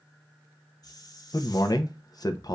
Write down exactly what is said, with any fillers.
"Good morning," said Paul.